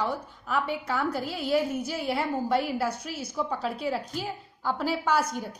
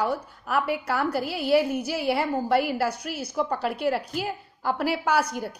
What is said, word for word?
आप एक काम करिए, ये लीजिए, यह है मुंबई इंडस्ट्री, इसको पकड़ के रखिए, अपने पास ही रखिए।